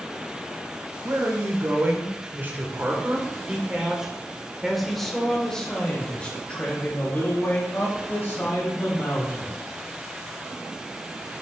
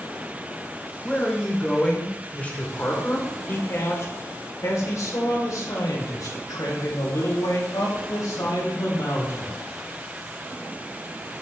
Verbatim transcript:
"Where are you going, Mister Parker?" he asked, as he saw the scientist tramping a little way up the side of the mountain.